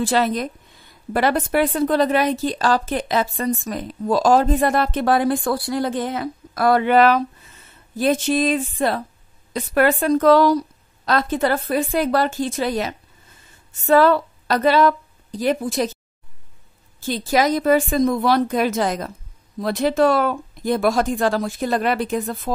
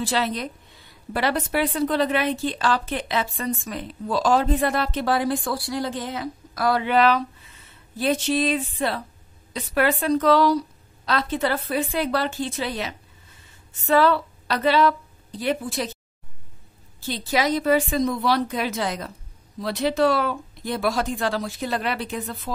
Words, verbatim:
जाएंगे, बट अब इस पर्सन को लग रहा है कि आपके एब्सेंस में वो और भी ज्यादा आपके बारे में सोचने लगे हैं, और ये चीज इस पर्सन को आपकी तरफ फिर से एक बार खींच रही है। सो so, अगर आप ये पूछे कि क्या ये पर्सन मूव ऑन कर जाएगा, मुझे तो ये बहुत ही ज्यादा मुश्किल लग रहा है, बिकॉज ऑफ